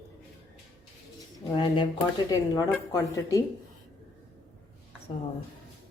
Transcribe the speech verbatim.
and I've got it in a lot of quantity. So